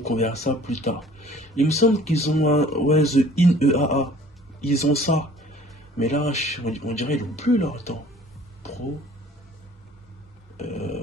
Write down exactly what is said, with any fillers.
On verra ça plus tard. Il me semble qu'ils ont un... Ouais, The In E A A. Ils ont ça. Mais là, on dirait qu'ils n'ont plus leur temps. Pro... Euh...